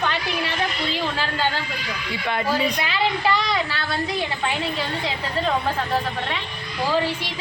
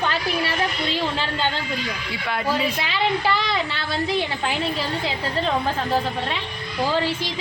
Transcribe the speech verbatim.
பார்த்தீங்கன்னா தான் புரியும், உணர்ந்தால் தான் புரியும். இப்போ ஒரு பேரண்ட்டாக நான் வந்து என் பையனை இங்கே வந்து சேர்த்தது ரொம்ப சந்தோஷப்படுறேன். ஒவ்வொரு விஷயத்தையும்